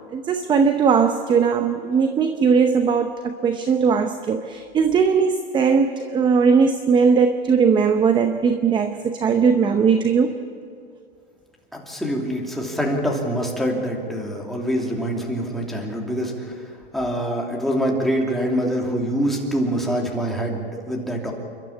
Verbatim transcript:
I just wanted to ask you now, make me curious about a question to ask you. Is there any scent uh, or any smell that you remember that brings back a childhood memory to you? Absolutely, it's a scent of mustard that uh, always reminds me of my childhood because uh, it was my great grandmother who used to massage my head with that